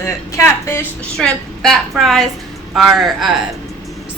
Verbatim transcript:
The catfish, the shrimp, fat fries are uh,